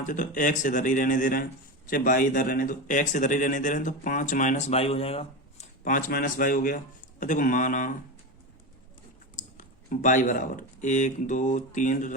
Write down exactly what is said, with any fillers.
तो एक्स इधर ही रहने दे रहे हैं, चाहे बाई इधर रहने तो एक्स इधर ही रहने दे रहे हैं, तो पाँच माइनस बाई हो जाएगा, पाँच माइनस बाई हो गया। और देखो माना बाई बराबर एक दो तीन